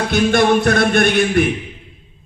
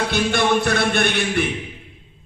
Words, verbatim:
కింద ఉంచడం జరిగింది.